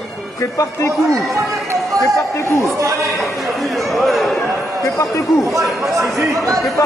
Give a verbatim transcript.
Prépare tes coups. Prépare tes coups. Prépare tes coups. Prépare